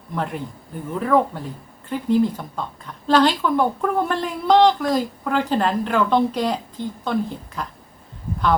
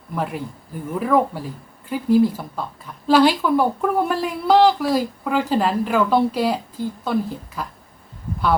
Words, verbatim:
มะเร็งหรือโรคมะเร็งคลิปนี้มีคำตอบค่ะหลายคนบอกกลัวมะเร็งมากเลยเพราะฉะนั้นเราต้องแก้ที่ต้นเหตุค่ะ